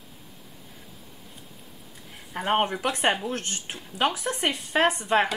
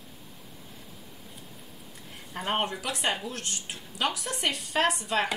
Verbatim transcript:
Alors, on ne veut pas que ça bouge du tout. Donc ça, c'est face vers